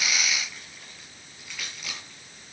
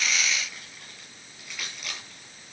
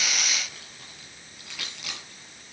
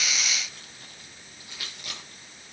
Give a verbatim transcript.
(no speech)